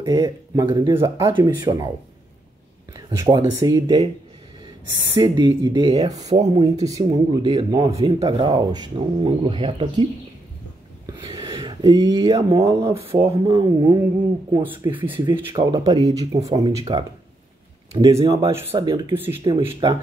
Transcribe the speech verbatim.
é uma grandeza adimensional. As cordas C e D, C, D e D E formam entre si um ângulo de noventa graus, não um ângulo reto aqui. E a mola forma um ângulo com a superfície vertical da parede, conforme indicado. Desenho abaixo, sabendo que o sistema está